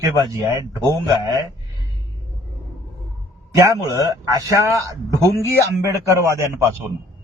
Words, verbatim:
धोकेबाजी आहे, ढोंग आहे. त्यामुळं अशा ढोंगी आंबेडकरवाद्यांपासून